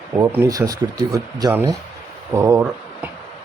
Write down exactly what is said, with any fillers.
वो अपनी संस्कृति को जाने और